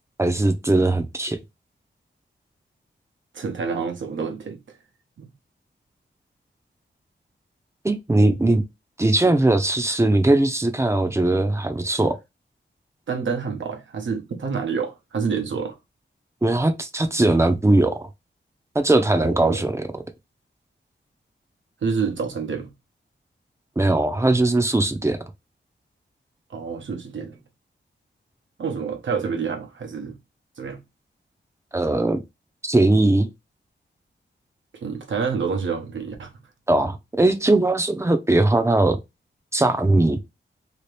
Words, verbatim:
还是真的很甜？这台南好像什么都很甜。诶，你你你居然没有吃吃，你可以去吃吃看啊，我觉得还不错。丹丹汉堡欸，它是它哪里有啊？它是连锁吗？没有，它它只有南部有啊，它只有台南、高雄有而已。它就是早餐店嘛。没有，它就是素食店啊。哦，素食店。那为什么它有特别厉害吗？还是怎么样？呃，便宜。便宜？台南很多东西都很便宜啊。对吧？哎，就不要说特别的话，它有炸米，